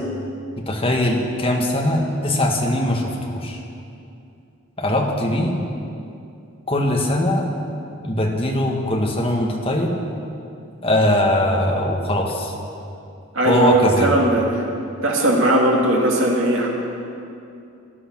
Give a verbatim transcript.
متخيل كام سنة؟ تسع سنين ما شفتوش. علاقتي بيه كل سنة بديله كل سنة وانت طيب، آه وخلاص. وهو ايوه كذلك. الكلام ده تحصل معاه برضه مثلا ايه